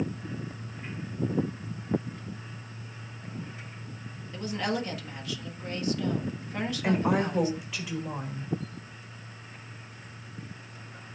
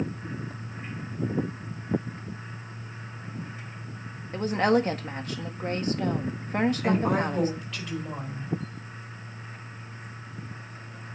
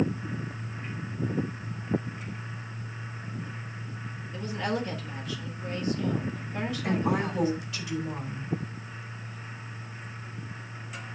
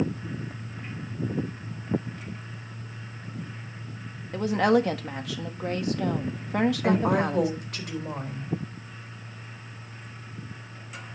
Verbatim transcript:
It was an elegant mansion of grey stone, furnished like a palace. And I hope to do mine.